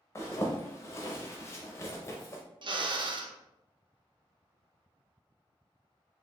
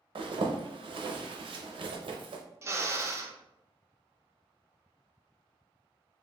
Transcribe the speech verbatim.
(no speech)